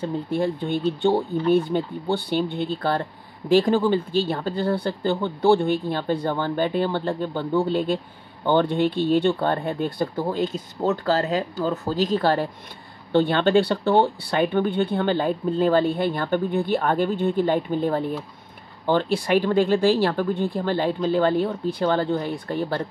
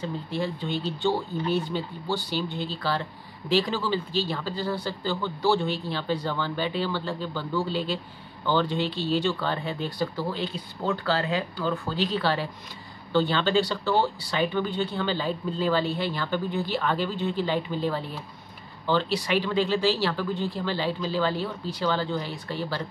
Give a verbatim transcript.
से मिलती है, जो है कि जो इमेज में थी वो सेम जो है कि कार देखने को मिलती है। यहाँ पे देख सकते हो दो जो है कि यहाँ पे जवान बैठे हैं, मतलब कि बंदूक लेके, और जो है कि ये जो कार है देख सकते हो एक स्पोर्ट कार है और फौजी की कार है। तो यहाँ पे देख सकते हो साइड में भी जो है कि हमें लाइट मिलने वाली है, यहाँ पे भी जो है कि आगे भी जो है कि लाइट मिलने वाली है, और इस साइड में देख लेते हैं यहाँ पे भी जो है कि हमें लाइट मिलने वाली है, और पीछे वाला जो है इसका ये बर्क